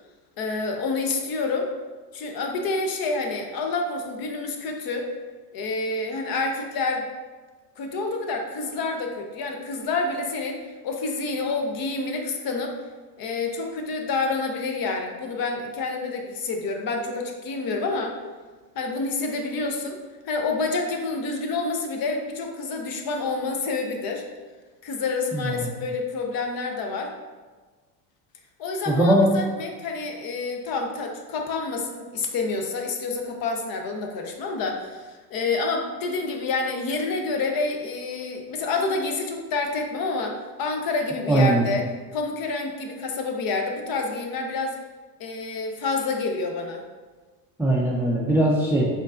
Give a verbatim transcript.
Ee, onu istiyorum. Çünkü bir de şey hani Allah korusun günümüz kötü. Ee, hani erkekler kötü olduğu kadar kızlar da kötü. Yani kızlar bile senin o fiziğini, o giyimini kıskanıp e, çok kötü davranabilir yani. Bunu ben kendimde de hissediyorum. Ben çok açık giyinmiyorum ama hani bunu hissedebiliyorsun. Hani o bacak yapının düzgün olması bile birçok kıza düşman olmanın sebebidir. Kızlar arası maalesef böyle problemler de var. O O yüzden muhafaza zaman etmek hani e, tam ta- kapanmasın istemiyorsa, istiyorsa kapansın herhalde ona da karışmam da. E, ama dediğim gibi yani yerine göre ve e, mesela Adana giysi çok dert etmem ama Ankara gibi bir aynen. yerde, Pamukören gibi kasaba bir yerde bu tarz giyimler biraz e, fazla geliyor bana. Aynen öyle. Biraz şey